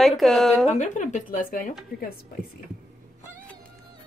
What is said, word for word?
Like, uh, I'm gonna put a bit less because I know paprika is spicy.